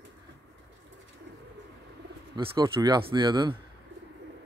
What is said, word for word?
Wyskoczył jasny jeden.